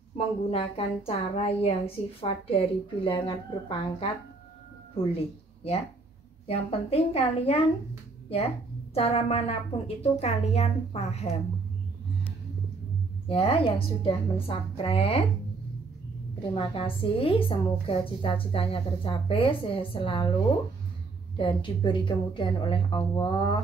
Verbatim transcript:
menggunakan cara yang sifat dari bilangan berpangkat boleh ya. Yang penting kalian ya, cara manapun itu kalian paham. Ya, yang sudah mensubscribe, terima kasih. Semoga cita-citanya tercapai, sehat selalu dan diberi kemudahan oleh Allah.